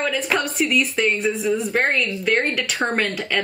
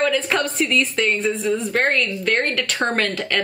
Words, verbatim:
when it comes to these things is, is very, very determined and